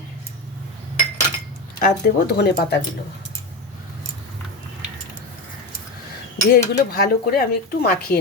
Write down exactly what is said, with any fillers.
আর দেবো ধনে পাতাগুলো দিয়ে এগুলো ভালো করে আমি একটু মাখিয়ে